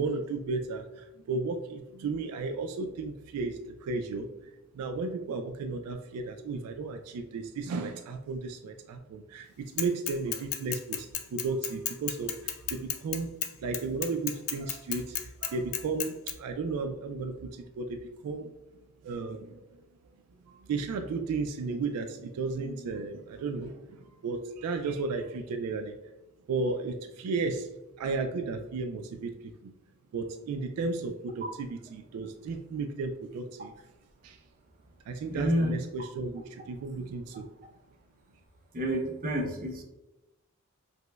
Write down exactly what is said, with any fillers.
want to do better. But work to me, I also think fear is the pressure. Now, when people are working under fear that, oh, if I don't achieve this, this might happen, this might happen, it makes them a bit less pros- productive because of they become like they will not be able to think straight. They become, I don't know how I'm going to put it, but they become um, they shall do things in a way that it doesn't uh, I don't know, but that's just what I feel generally. But it fears, I agree that fear motivates people, but in the terms of productivity, does it make them productive? I think that's the next Mm, question we should even look into. yeah, it depends. It's